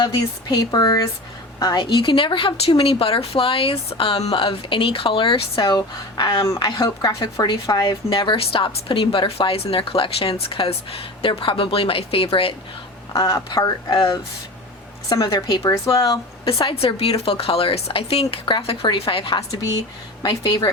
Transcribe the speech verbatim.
love these papers. Uh, you can never have too many butterflies um, of any color, so um, I hope Graphic forty-five never stops putting butterflies in their collections, because they're probably my favorite uh, part of some of their papers. Well, besides their beautiful colors, I think Graphic forty-five has to be my favorite